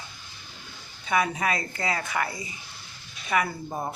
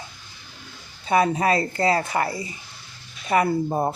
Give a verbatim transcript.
ท่านให้แก้ไขท่านบอก